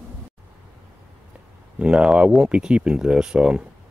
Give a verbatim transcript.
Now, I won't be keeping this. Um,